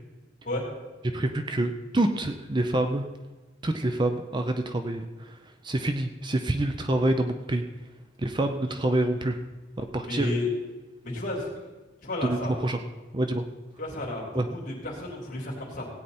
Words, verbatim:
Ouais. J'ai prévu que toutes les femmes, toutes les femmes arrêtent de travailler. C'est fini, c'est fini le travail dans mon pays. Les femmes ne travailleront plus à partir Mais, mais tu vois, tu vois de là, mois ça, prochain. Ouais, dis-moi. tu vois, ça, là, Ouais. beaucoup de personnes ont voulu faire comme ça.